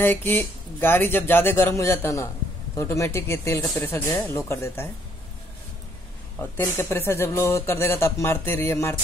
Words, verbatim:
है कि गाड़ी जब ज्यादा गर्म हो जाता है ना तो ऑटोमेटिक ये तेल का प्रेशर जो है लो कर देता है। और तेल का प्रेशर जब लो कर देगा तो आप मारते रहिए मारते